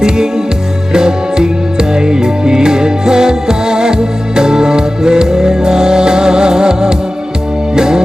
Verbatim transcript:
ทิ้งรักจริงใจอยู่เคียงข้างกายตลอดเวลา